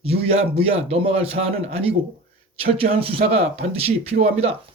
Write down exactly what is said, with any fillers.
유야무야 넘어갈 사안은 아니고 철저한 수사가 반드시 필요합니다.